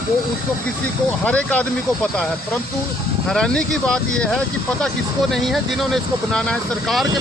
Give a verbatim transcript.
वो उसको किसी को, हर एक आदमी को पता है, परंतु हैरानी की बात यह है कि पता किसको नहीं है। जिन्होंने इसको बनाना है सरकार के